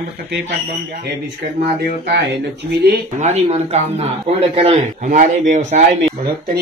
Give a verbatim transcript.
हे विश्वकर्मा देवता, हे लक्ष्मी जी, हमारी मनोकामना पूर्ण करें, हमारे व्यवसाय में बढ़ोतरी